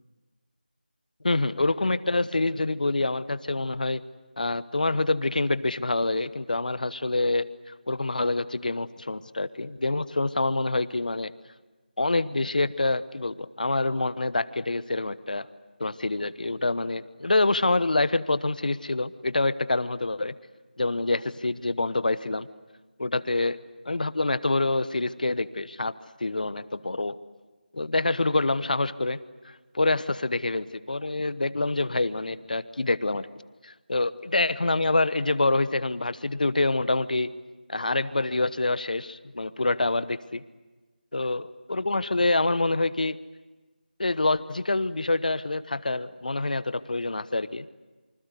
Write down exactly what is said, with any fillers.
হম হম, ওরকম একটা সিরিজ যদি বলি, আমার কাছে মনে হয় আহ তোমার হয়তো ব্রেকিং ব্যাড বেশি ভালো লাগে, কিন্তু আমার আসলে ওরকম ভালো লাগে হচ্ছে গেম অফ থ্রোনসটা আর কি। গেম অফ থ্রোনস আমার মনে হয় কি মানে অনেক বেশি একটা, কি বলবো, আমার মনে দাগ কেটে গেছে এরকম একটা তোমার সিরিজ আর কি। ওটা মানে এটা অবশ্য আমার লাইফের প্রথম সিরিজ ছিল, এটাও একটা কারণ হতে পারে। যেমন যে এসএসসির যে বন্ধ পাইছিলাম ওটাতে, আমি ভাবলাম এত বড় সিরিজ কে দেখবে, সাত সিজন এত বড়। তো দেখা শুরু করলাম সাহস করে, পরে আস্তে আস্তে দেখে ফেলছি। পরে দেখলাম যে ভাই মানে এটা কি দেখলাম আর কি। তো এটা এখন আমি আবার এই যে বড় হয়েছে এখন ভার্সিটিতে উঠে মোটামুটি আরেকবার রিওয়াচ দেওয়া শেষ, মানে পুরাটা আবার দেখছি। তো ওরকম আসলে আমার মনে হয় কি লজিক্যাল বিষয়টা আসলে থাকার মনে হয় না এতটা প্রয়োজন আছে আর কি।